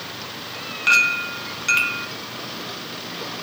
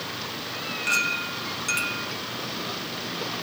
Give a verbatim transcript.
(no speech)